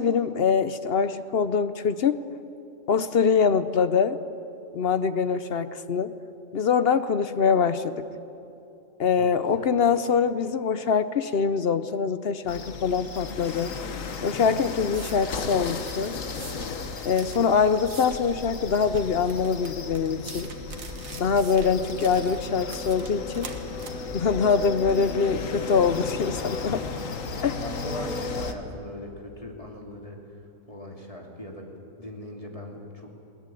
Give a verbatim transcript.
Benim e, işte aşık olduğum çocuk o story'i yanıtladı. Madde Gönül şarkısını. Biz oradan konuşmaya başladık. E, o günden sonra bizim o şarkı şeyimiz oldu. Sonra zaten şarkı falan patladı. O şarkı ikinci şarkısı olmuştu. E, sonra ayrıldıktan sonra şarkı daha da bir anlamı bildi benim için. Daha böyle çünkü ayrılık şarkısı olduğu için daha da böyle bir kötü oldu diye sanırım. Böyle kötü anıları olan şarkı ya da dinleyince ben çok